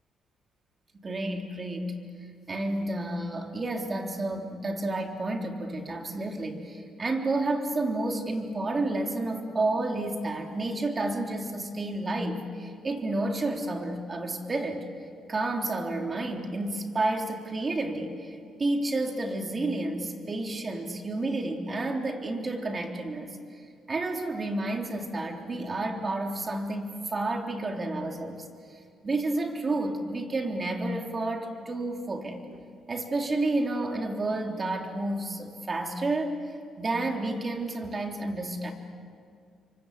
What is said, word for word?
Great, great. And uh, yes, that's a that's a right point to put it, absolutely. And perhaps the most important lesson of all is that nature doesn't just sustain life, it nurtures our, our spirit, calms our mind, inspires the creativity, teaches the resilience, patience, humility, and the interconnectedness, and also reminds us that we are part of something far bigger than ourselves, which is a truth we can never afford to forget, especially you know in a world that moves faster than we can sometimes understand.